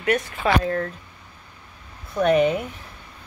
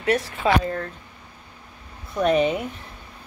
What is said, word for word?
bisque fired clay